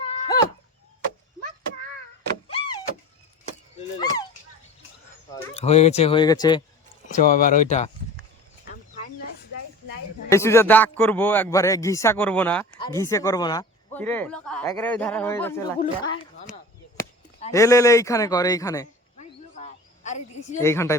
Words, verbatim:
হয়ে গেছে হয়ে গেছে চ এবার ওইটা সুজা দাগ করবো একবারে ঘিসা করবো না ঘিসে করবো না কিরে একবারে ওই ধারে হয়ে গেছে এলে এলে এইখানে করে এইখানে এইখানটায়